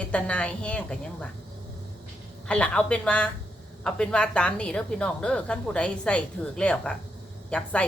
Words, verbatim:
ตนายแห้งกันยังบ่หันหลังเอาเป็นว่าเอาเป็นว่าตามนี่เด้อพี่น้องเด้อขั้นผู้ใดใส่ถือแล้วก็อยากใส่